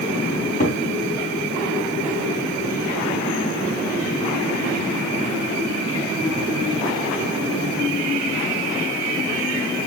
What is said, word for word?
(no speech)